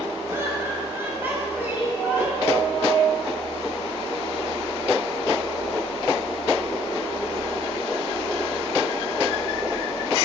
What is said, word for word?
(no speech)